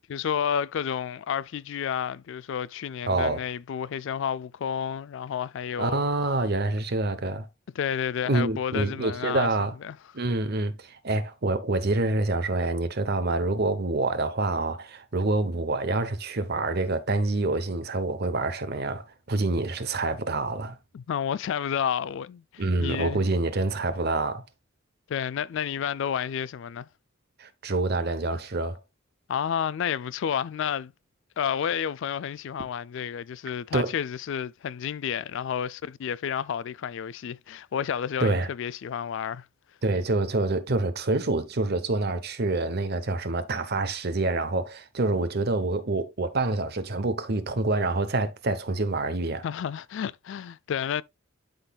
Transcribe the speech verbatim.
比如说各种 R P G 啊，比如说去年的那哦一部《黑神话：悟空》，然后还有，哦，原来是这个。对对对，还有你《博德之门》你你知道，啊什么的。嗯嗯，哎，我我其实是想说呀，你知道吗？如果我的话啊，如果我要是去玩儿这个单机游戏，你猜我会玩儿什么呀？估计你是猜不到了。那我猜不到，我嗯，我估你计你真猜不到。对，那那你一般都玩些什么呢？植物大战僵尸。啊，那也不错啊。那呃，我也有朋友很喜欢玩这个，就是它对确实是很经典，然后设计也非常好的一款游戏。我小的时候也特对别喜欢玩儿。对，就就就就是纯属就是坐那儿去那个叫什么打发时间，然后就是我觉得我我我半个小时全部可以通关，然后再再重新玩儿一遍。对，那